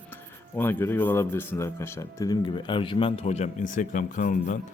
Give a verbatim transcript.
Ona göre yol alabilirsiniz arkadaşlar. Dediğim gibi Ercüment Hocam Instagram kanalından